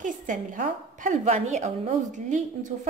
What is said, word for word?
كيستعملها بحال الفاني او الموز اللي نتوفى